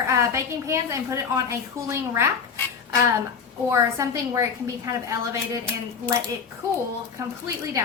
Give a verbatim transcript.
uh, baking pans and put it on a cooling rack um, or something where it can be kind of elevated and let it cool completely down.